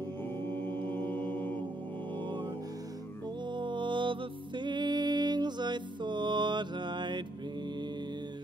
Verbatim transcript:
All the things I thought I'd be